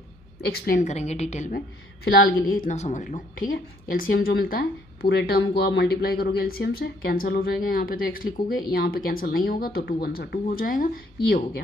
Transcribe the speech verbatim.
Explain करेंगे detail में, फिलहाल के लिए इतना समझ लो, ठीक है। एलसीएम जो मिलता है, पूरे टर्म को आप मल्टीप्लाई करोगे एलसीएम से, कैंसिल हो जाएगा, यहाँ पे तो एक्स लिखोगे, यहाँ पे कैंसिल नहीं होगा तो टू वन सा टू हो जाएगा, ये हो गया।